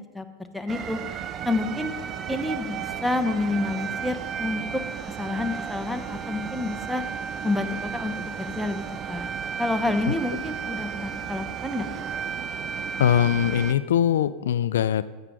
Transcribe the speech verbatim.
sisa pekerjaan itu. Nah, mungkin ini bisa meminimalisir untuk kesalahan-kesalahan atau mungkin bisa membantu Kakak untuk bekerja lebih cepat. Kalau hal ini mungkin udah pernah Kakak lakukan nggak? Mmm, ini tuh enggak